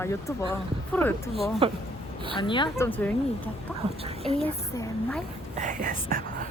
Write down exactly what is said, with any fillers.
아, 유튜버. 프로 유튜버. 아니야? 좀 조용히 얘기할까? 에이에스엠알? 에이에스엠알.